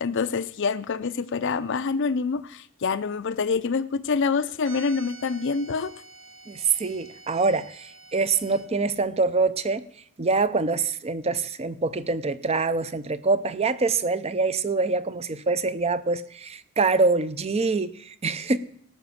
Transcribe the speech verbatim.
Entonces, ya en cambio, si fuera más anónimo, ya no me importaría que me escuchen la voz si al menos no me están viendo. Sí, ahora es, no tienes tanto roche, ya cuando has- entras un poquito entre tragos, entre copas, ya te sueltas, ya y subes, ya como si fueses ya pues Carol G.